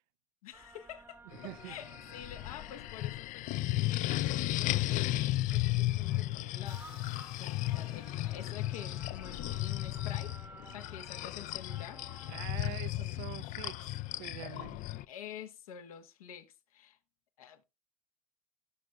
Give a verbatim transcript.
Sí, le- ah, pues por eso fue que eh, pues es como que parte la, como la técnica. Eso de que es como en, en un spray, o sea, que sacas el celular. Ah, esos son flicks, se llaman. Eso, los flex.